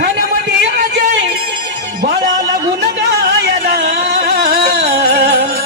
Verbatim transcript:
ठाण्यामध्ये अजय बाळाला गुण गायला